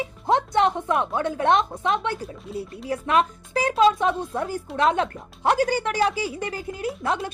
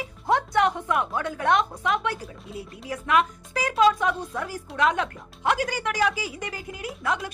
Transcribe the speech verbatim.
ಹೊಚ್ಚ ಹೊಸ ಮಾಡೆಲ್ಗಳ ಹೊಸ ಬೈಕ್ಗಳು. ಇಲ್ಲಿ ಟಿವಿಎಸ್ ನ ಸ್ಪೇರ್ ಪಾರ್ಟ್ಸ್ ಹಾಗೂ ಸರ್ವಿಸ್ ಕೂಡ ಲಭ್ಯ. ಹಾಗಿದ್ರೆ ತಡೆಯಾಕೆ ಹಿಂದೆ ಭೇಟಿ ನೀಡಿ ನಾಗಲಕ್ಷ್ಮಿ